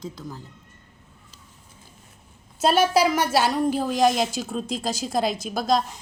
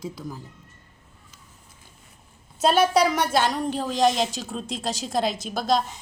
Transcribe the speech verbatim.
ते तुम्हाला. चला तर मग जाणून घेऊया याची कृती कशी करायची. बघा,